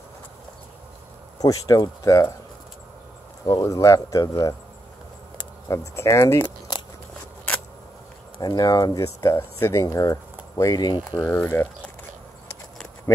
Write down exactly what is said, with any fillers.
pushed out uh, what was left of the of the candy, and now I'm just uh, sitting here waiting for her to